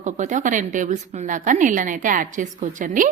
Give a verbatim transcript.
కాకపోతే ఒక రెండు టేబుల్ స్పూన్ దాకా నీళ్ళని అయితే యాడ్ చేసుకోవచ్చండి.